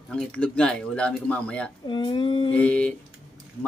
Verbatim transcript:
Ang itlog nga eh, wala kami kumamaya. Mm. Eh,